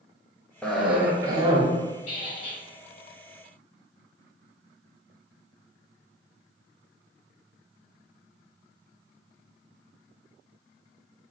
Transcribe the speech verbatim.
(no speech)